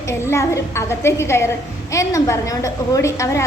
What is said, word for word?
എല്ലാവരും അകത്തേക്ക് കയറ് എന്നും പറഞ്ഞുകൊണ്ട് ഓടി അവർ